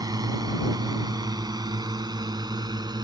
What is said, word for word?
(no speech)